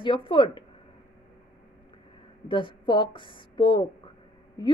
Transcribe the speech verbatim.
your foot. The fox spoke.